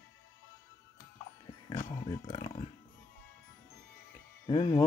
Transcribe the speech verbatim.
Yeah, I'll leave that on. And well,